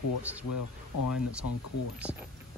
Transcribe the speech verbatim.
quartz as well, iron that's on quartz.